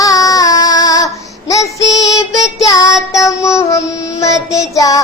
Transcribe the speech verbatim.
नसीब त्या त मोहम्मद जा